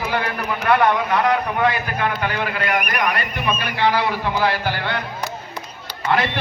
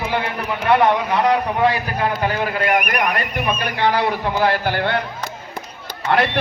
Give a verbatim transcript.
சொல்ல வேண்டும் என்றால் அவர் நாடார் சமுதாயத்துக்கான தலைவர் கிடையாது, அனைத்து மக்களுக்கான ஒரு சமுதாய தலைவர். அனைத்து